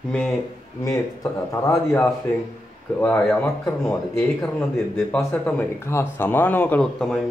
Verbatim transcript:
මේ මේ තරාදී ආශ්‍රයෙන් ඔයා යමක් කරනවාද ඒ කරන දේ දෙපසටම එක හා සමානව කළොත් තමයි